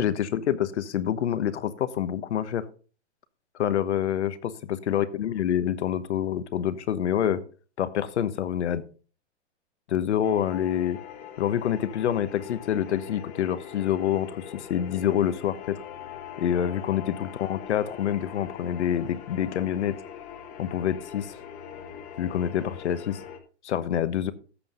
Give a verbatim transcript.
J'étais choqué parce que c'est beaucoup moins les transports sont beaucoup moins chers. Enfin leur, heu, je pense c'est parce que leur économie elle est elle tourne auto autour d'autres choses, mais ouais, par personne ça revenait à deux euros hein, les alors vu qu'on était plusieurs dans les taxis, tu sais, le taxi il coûtait genre six euros entre six et dix euros le soir peut-être et heu, vu qu'on était tout le temps quatre ou même des fois on prenait des des des camionnettes, on pouvait être six, vu qu'on était partis à six, ça revenait à deux euros.